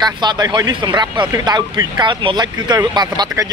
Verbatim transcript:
การสอดได้หอยนี้สำหรับถือดาวปีกาหมดเลยคือเจอบ้านสมบัติกัน